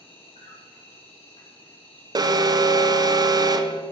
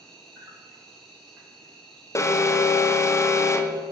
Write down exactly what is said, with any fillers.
(no speech)